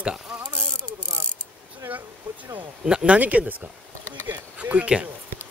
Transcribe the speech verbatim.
か。あの辺のとことか、それがこっちの。な、何県ですか？福井県。福井県。